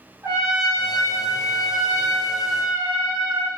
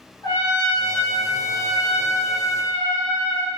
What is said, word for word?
(no speech)